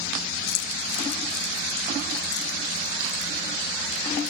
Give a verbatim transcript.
(no speech)